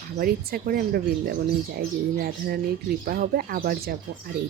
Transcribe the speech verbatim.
আবার ইচ্ছা করে আমরা বৃন্দাবনে যাই, যেদিন রাধারানীর কৃপা হবে আবার যাব। আর এই